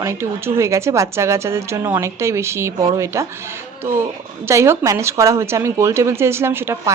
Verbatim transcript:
অনেকটা উঁচু হয়ে গেছে, বাচ্চা কাচ্চাদের জন্য অনেকটাই বেশি বড় এটা। তো যাই হোক ম্যানেজ করা হয়েছে। আমি গোল টেবিল চেয়েছিলাম, সেটা